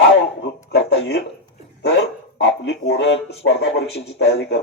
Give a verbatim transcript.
काय करता येईल तर आपली पोरं स्पर्धा परीक्षेची तयारी करतात.